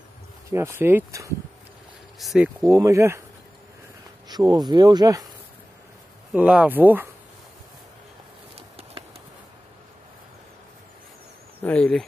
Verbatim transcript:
tinha feito. Secou, mas já choveu, já lavou. Aí ele.